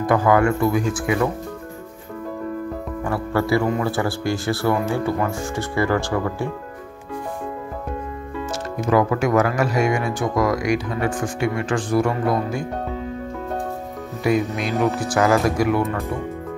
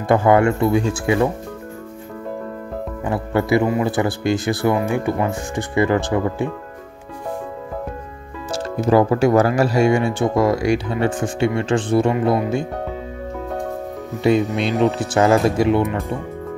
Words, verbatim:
ఇంత hall two బిహెచ్కేలో మనకు ప్రతి రూమ్ కూడా చాలా స్పేషియస్గా ఉంది. Two one fifty square yards కాబట్టి. ఈ ప్రాపర్టీ వరంగల్ హైవే నుంచి ఒక ఎయిట్ హండ్రెడ్ ఫిఫ్టీ మీటర్స్ దూరంలో ఉంది. అంటే మెయిన్ రోడ్కి చాలా దగ్గరలో ఉన్నట్టు.